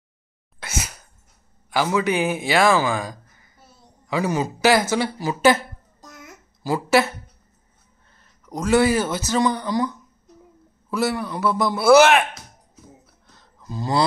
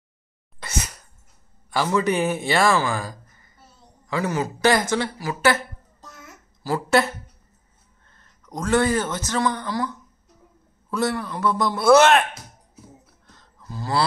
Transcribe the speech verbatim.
അമ്പൂട്ടി യാമ അവൻ്റെ മുട്ട ചൊല്ല മുട്ട മുട്ട ഉള്ള പോയി വച്ചിരമ്മ അമ്മ ഉള്ള അമ്മ അമ്മ